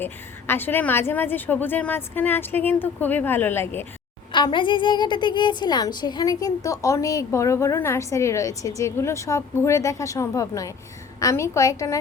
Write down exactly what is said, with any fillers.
আসলে মাঝে মাঝে সবুজের মাঝখানে আসলে কিন্তু খুবই ভালো লাগে। আমরা যে জায়গাটাতে গিয়েছিলাম সেখানে কিন্তু অনেক বড় বড় নার্সারি রয়েছে, যেগুলো সব ঘুরে দেখা সম্ভব নয়। আমি কয়েকটা